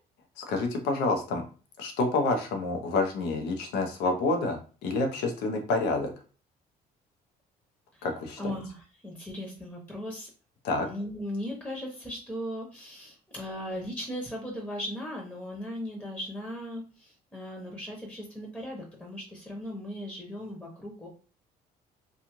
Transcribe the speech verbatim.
Скажите, пожалуйста, что, по-вашему, важнее: личная свобода или общественный порядок? Как вы А, считаете? интересный вопрос. Так. Ну, мне кажется, что, а, личная свобода важна, но она не должна, а, нарушать общественный порядок, потому что всё равно мы живем вокруг о